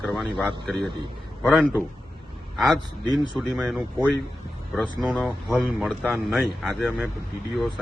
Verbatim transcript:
કરવાની વાત કરી હતી, પરંતુ આજ દિન સુધીમાં એનું કોઈ પ્રશ્નોનો હલ મળતા નહીં. આજે અમે ટીડીઓ